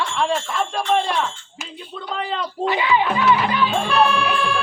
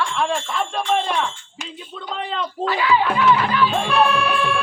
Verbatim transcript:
அத சாப்பிட்ட மாதிரியா நீங்க புடுமாயா பூ